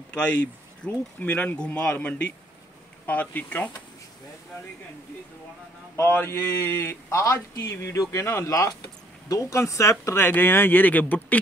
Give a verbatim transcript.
कई रूप मिलन घुमार मंडी आती चौक। और ये आज की वीडियो के ना लास्ट दो कंसेप्ट रह गए हैं। ये देखिए बुट्टी